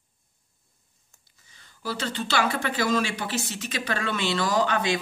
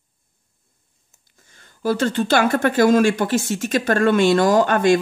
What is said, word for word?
Oltretutto anche perché è uno dei pochi siti che perlomeno aveva